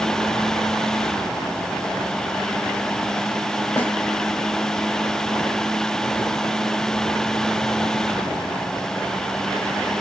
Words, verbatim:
(no speech)